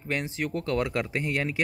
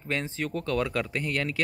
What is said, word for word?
फ्रीक्वेंसियों को कवर करते हैं, यानी कि